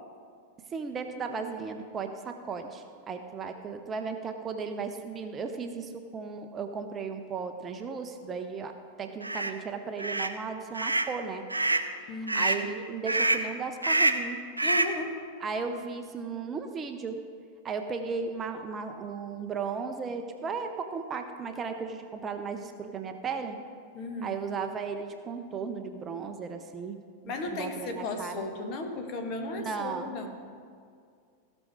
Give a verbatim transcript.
Sim, dentro da vasilhinha do pote, sacode. Aí tu vai, tu vai vendo que a cor dele vai subindo. Eu fiz isso com... Eu comprei um pó translúcido, aí ó, tecnicamente era pra ele não adicionar cor, né? Hum. Aí ele me deixou que nem um gasparzinho. Aí eu vi isso num, num vídeo. Aí eu peguei uma, uma, um bronzer, tipo, é pó compacto, mas que era que eu já tinha comprado mais escuro que a minha pele. Uhum. Aí eu usava ele de contorno, de bronzer, assim. Mas não tem que ser pó solto, não? Porque o meu não é solto, não.